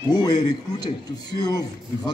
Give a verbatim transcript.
who were recruited to few of the